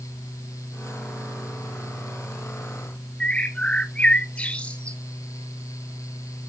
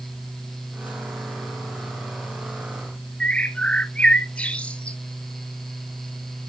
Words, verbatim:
(no speech)